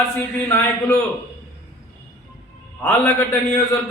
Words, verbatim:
వైఎస్ఆర్సీపీ నాయకులు ఆళ్లగడ్డ నియోజకవర్గం